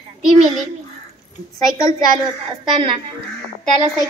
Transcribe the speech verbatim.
ती milli cycle चालवत असताना त्याला सायकल